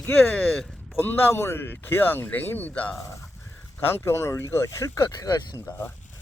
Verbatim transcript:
이게 봄나물 기왕 냉입니다. 강께 오늘 이거 실컷 해가겠습니다.